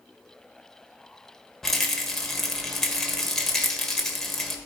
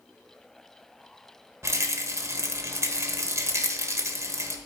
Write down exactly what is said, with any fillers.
(no speech)